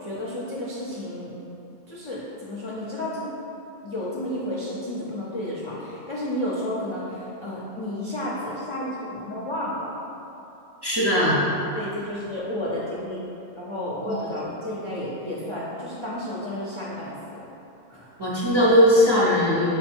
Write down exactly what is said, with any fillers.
觉得说这个事情就是怎么说，你知道这有这么一回事，镜子不能对着床，但是你有时候可能呃你一下子下意识可能会忘了。是的，对，这就是我的经历，然后我也不知道这应该也也算，就是当时我真的是吓个半死。我听到都吓人。